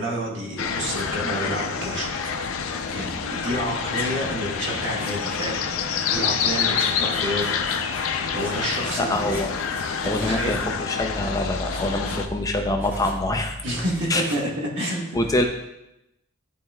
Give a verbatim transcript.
l'heure des possibles applications. Vi har flere nødkjøpte لا هو هو ده ممكن يكون بيشجع لا لا لا هو ده ممكن يكون بيشجع مطعم معين اوتيل